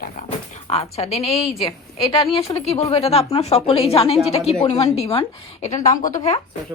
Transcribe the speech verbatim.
টাকা। আচ্ছা দেন এই যে এটা নিয়ে আসলে কি বলবো, এটা তো আপনারা সকলেই জানেন যেটা কি পরিমাণ ডিমান্ড। এটার দাম কত ভাইয়া?